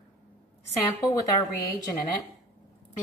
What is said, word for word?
sample with our reagent in it.